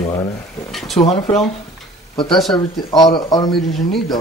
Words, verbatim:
two hundred. two hundred for them? But that's everything, all the, all the meters you need though.